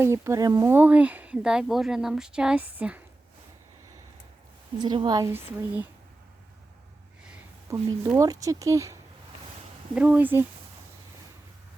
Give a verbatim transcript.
Перемоги, дай Боже нам щастя. Зриваю свої помідорчики, друзі.